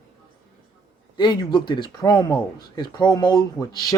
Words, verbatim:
Then you looked at his promos. His promos were chill.